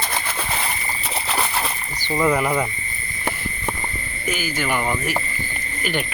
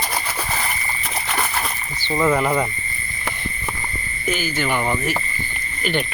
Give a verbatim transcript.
চলে যায় না যান এই যে মামা এটা